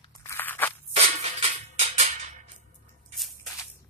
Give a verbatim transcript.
(no speech)